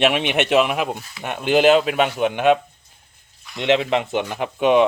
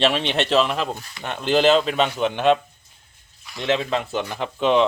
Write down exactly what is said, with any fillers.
ยังไม่มีใครจองนะครับผมนะเหลือแล้วเป็นบางส่วนนะครับเหลือแล้วเป็นบางส่วนนะครับก็